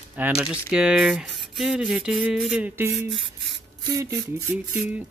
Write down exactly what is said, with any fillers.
And I'll just go do do do do do do do do do do do.